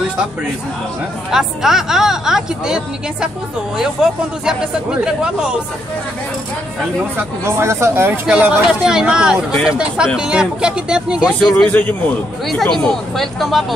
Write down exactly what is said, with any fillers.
Ele está preso, então, né? Ah, ah, ah, aqui dentro ninguém se acusou. Eu vou conduzir a pessoa que me entregou a bolsa. Ele não se acusou, mas essa, a gente quer levar esse testemunho todo. Você tem, sabe quem é? Porque aqui dentro ninguém... Foi o seu Luiz Edmundo. Luiz Edmundo, foi ele que tomou a bolsa.